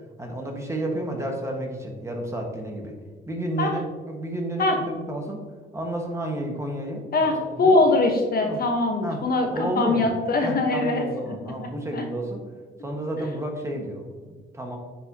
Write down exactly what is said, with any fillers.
Hani ona bir şey yapıyor ama ders vermek için yarım saatliğine gibi. Bir günlüğüne, bir günlüğüne kalsın. Anlasın Hanya'yı, Konya'yı. Evet, bu olur işte. Tamam. Ha, buna kafam yattı. Evet. Tamam, bu şekilde olsun. Sonunda zaten Burak şey diyor. Tamam.